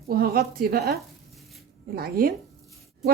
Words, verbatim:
وهغطي بقى العجين